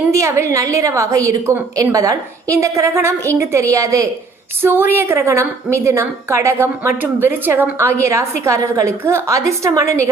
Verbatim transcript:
இந்தியாவில் நள்ளிரவாக இருக்கும் என்பதால் இந்த கிரகணம் இங்கு தெரியாது. சூரிய கிரகணம் மிதுனம், கடகம் மற்றும் விருச்சகம் ஆகிய ராசிக்காரர்களுக்கு அதிர்ஷ்டமான நிகழ்வு